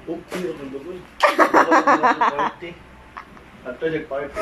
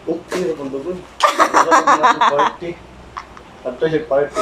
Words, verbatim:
Oke teman-teman, kita punya party, atau jadi party.